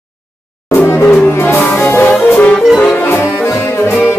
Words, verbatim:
(no speech)